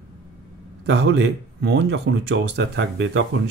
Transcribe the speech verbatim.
তাহলে মন যখন উচ্চ অবস্থায় থাকবে তখন